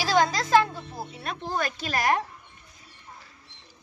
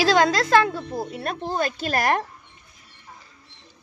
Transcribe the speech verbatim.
இது வந்து சங்கு பூ, இன்னும் பூ வைக்கல.